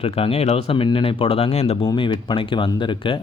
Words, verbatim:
இருக்காங்க. இலவச மின் இணைப்போட தாங்க இந்த பூமி விற்பனைக்கு வந்திருக்கு.